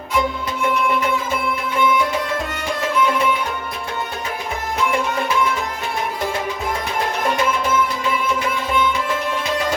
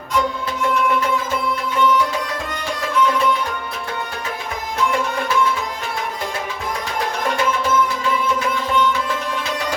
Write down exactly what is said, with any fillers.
(no speech)